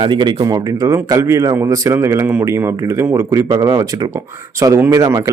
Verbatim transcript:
அதிகரிக்கும் அப்படின்றதும் கல்வியில் அவங்க வந்து சிறந்து விளங்க முடியும் அப்படின்றதும் ஒரு குறிப்பாக தான் வச்சுட்டு இருக்கோம். ஸோ அது உண்மைதான் மக்கள்.